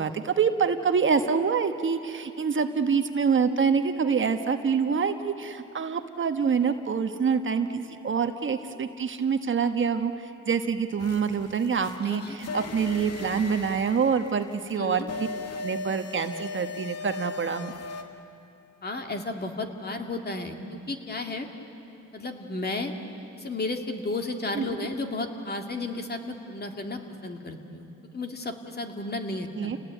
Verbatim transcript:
बात है। कभी पर कभी ऐसा हुआ है कि इन सब के बीच में होता है ना कि कभी ऐसा फ़ील हुआ है कि आपका जो है ना पर्सनल टाइम किसी और के एक्सपेक्टेशन में चला गया हो? जैसे कि तुम मतलब होता है ना कि आपने अपने लिए प्लान बनाया हो और पर किसी और के कहने पर कैंसल करती करना पड़ा हो? हाँ, ऐसा बहुत बार होता है क्योंकि क्या है मतलब मैं जैसे मेरे सिर्फ़ दो से चार लोग हैं जो बहुत ख़ास हैं जिनके साथ मैं घूमना-फिरना पसंद करती हूँ। क्योंकि मुझे सबके साथ घूमना नहीं अच्छा ओके। लगता।